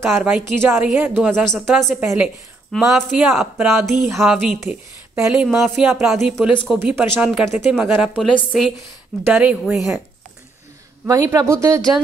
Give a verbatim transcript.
कार्रवाई की जा रही है। दो हज़ार सत्रह से पहले माफिया अपराधी हावी थे। पहले माफिया अपराधी पुलिस को भी परेशान करते थे, मगर अब पुलिस से डरे हुए हैं। वहीं प्रबुद्ध जन